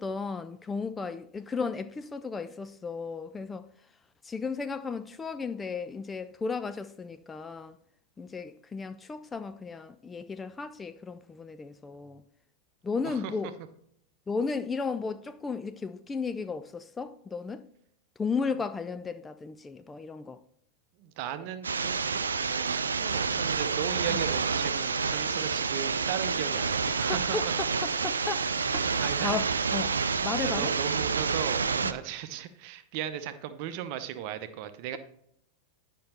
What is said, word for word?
했었던 경우가, 이- 그런 에피소드가 있었어. 그래서 지금 생각하면 추억인데, 이제 돌아가셨으니까, 이제 그냥 추억 삼아 그냥 얘기를 하지, 그런 부분에 대해서. 너는 뭐, 너는 이런 뭐 조금 이렇게 웃긴 얘기가 없었어? 너는? 동물과 관련된다든지, 뭐 이런 거. 나는 그렇게 큰 건 없었는데 너 이야기가 너무 재밌, 재밌어서 지금 다른 기억이 안 나. 아니, 나, 다, 어, 말해, 나 너, 말해. 너무 웃어서 나 지금 미안해 잠깐 물 좀 마시고 와야 될 것 같아. 내가